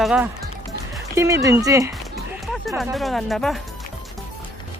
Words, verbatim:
힘이 든지 꽃밭을 만들어 놨나봐.